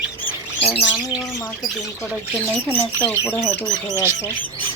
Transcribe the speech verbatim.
কারণ আমি ওর মাকে ডিম করার জন্য এখানে একটা উপরে হয়তো উঠে গেছে,